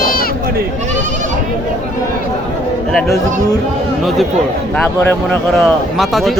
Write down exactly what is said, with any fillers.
এটা নজিপুর নজিপুর তারপরে মনে করো মাতাজি